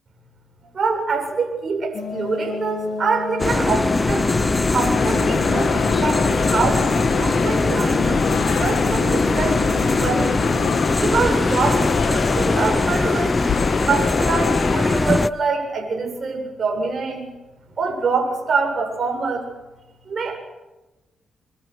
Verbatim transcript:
Well, as we keep exploring this, I think an option, optional feature might be how entertainment nowadays does not reflect people because jobs basically are filled with personality labels like aggressive, dominant, or rock star performer may